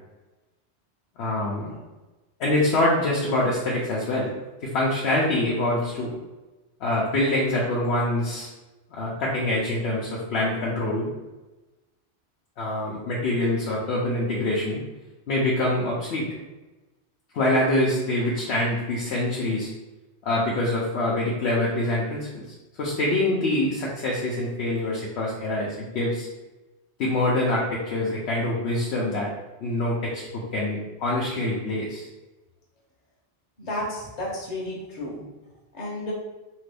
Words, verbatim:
Um, and it's not just about aesthetics as well. The functionality evolves too. Uh, buildings that were once uh, cutting edge in terms of climate control, um, materials, or urban integration may become obsolete, while others they withstand these centuries uh, because of uh, very clever design principles. So studying the successes and failures across eras, it gives the modern architectures a kind of wisdom that no textbook can honestly replace. That's that's really true. And